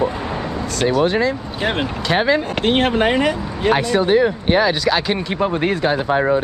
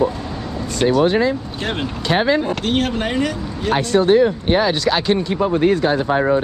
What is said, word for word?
Say, what was your name? Kevin. Kevin? Didn't you have an iron head? I still do. Yeah, I just I couldn't keep up with these guys if I rode